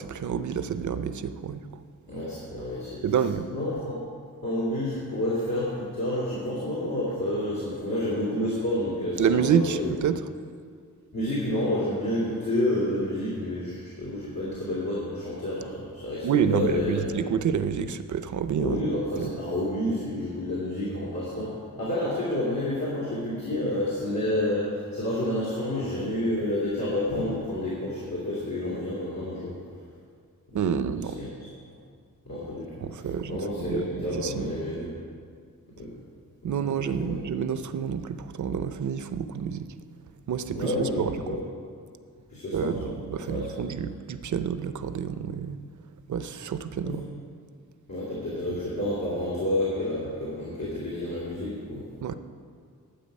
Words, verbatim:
plus un hobby, là, ça devient un métier pour eux, du coup. Ouais, c'est un métier. C'est dingue. Non, fran un hobby que je pourrais faire plus tard, je pense pas, moi, après, ça me fait j'aime beaucoup le sport, donc heu, La c'est un musique, peu peut-être? musique, non, moi, j'aime bien écouter, heu, de la musique, mais je je t'avoue, j'ai pas une très belle voix pour chanter, enfin, ça Oui, risque non, pas mais la musique, de l'écouter, la musique, ça peut être un hobby, hein. oui, après, c'est un hobby, c'est j'écoute de la musique en passe-temps. Après, un truc que j'aurais bien aimé faire quand j'étais plus petit, heu, c'est mais savoir jouer d'un instrument, mais j'ai jamais eu la guitare d'apprendre ou prendre des cours, je sais pas toi, est-ce que les gens bien maintenant jouent Mmh, non. d'instruments? Non, pas du tout. On fait j'ai Non, moi, fait c'est la guitare, j'apprends, musicien. mais Non, non, jamais jamais d'instrument non plus pourtant. Dans ma famille, ils font beaucoup de musique. Moi, c'était plus le sport, du coup. Plus le Heu, sport. ma famille, Ouais, ils font c'est du du piano, de l'accordéon et bah, surtout piano. ouais, tu as peut-être, heu, je sais pas, un parent à toi qui a qui a qui a été élevé dans la musique ou Ouais.